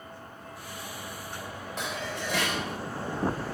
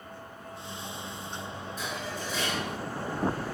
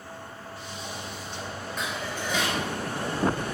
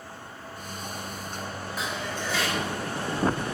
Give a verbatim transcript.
(no speech)